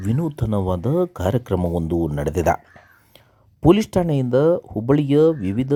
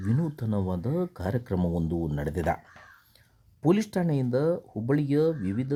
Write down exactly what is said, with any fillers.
ವಿನೂತನವಾದ ಕಾರ್ಯಕ್ರಮವೊಂದು ನಡೆದಿದೆ. ಪೊಲೀಸ್ ಠಾಣೆಯಿಂದ ಹುಬ್ಬಳ್ಳಿಯ ವಿವಿಧ